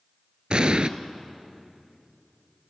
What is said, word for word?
(no speech)